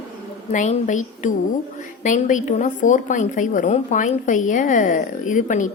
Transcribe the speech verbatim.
Nine by two nine by டூனா four point five வரும். Point ஃபைவை இது பண்ணிட்டு